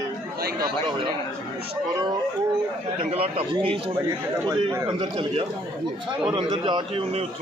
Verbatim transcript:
और वो जंगला टप के अंदर चल गया और अंदर जाके उन्हें